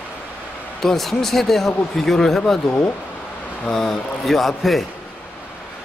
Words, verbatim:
또한 삼 세대하고 비교를 해봐도 어, 이 앞에